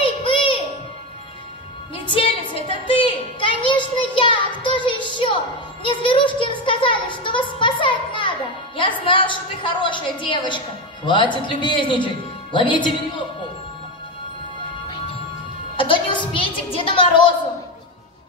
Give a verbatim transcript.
Эй, вы! Метелица, это ты? Конечно, я. А кто же еще? Мне зверушки рассказали, что вас спасать надо. Я знал, что ты хорошая девочка. Хватит любезничать. Ловите веревку. А то не успеете к Деду Морозу.